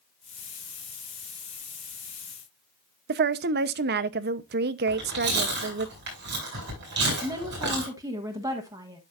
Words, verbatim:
The first and most dramatic of the three great struggles was with... And then we'll find Uncle Peter where the butterfly is.